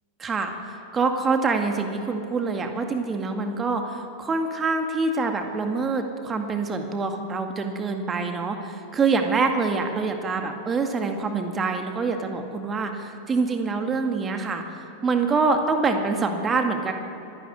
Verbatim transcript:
ค่ะก็เข้าใจในสิ่งที่คุณพูดเลยอะว่าจริงๆแล้วมันก็ค่อนข้างที่จะแบบละเมิดความเป็นส่วนตัวของเราจนเกินไปเนาะคืออย่างแรกเลยอะเราอยากจะแบบเออแสดงความเห็นใจแล้วก็อยากจะบอกคุณว่าจริงๆแล้วเรื่องเนี้ยค่ะมันก็ต้องแบ่งเป็นสองด้านเหมือนกัน